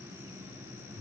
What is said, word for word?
(no speech)